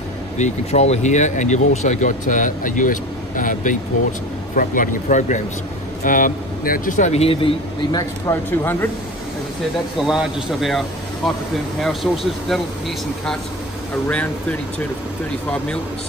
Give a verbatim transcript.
the controller here, and you've also got uh, a U S B port for uploading your programs. Um, now just over here, the, the Max Pro two hundred, as I said, that's the largest of our Hypertherm power sources. That'll pierce and cut around thirty-two to thirty-five mil